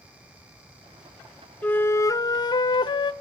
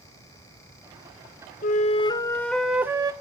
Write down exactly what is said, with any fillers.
(no speech)